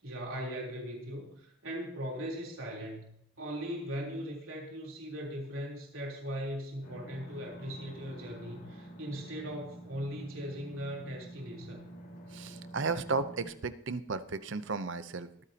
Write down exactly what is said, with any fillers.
Yeah, I agree with you. And progress is silent. Only when you reflect, you see the difference. That's why it's important to appreciate your journey instead of only chasing the destination. I have stopped expecting perfection from myself.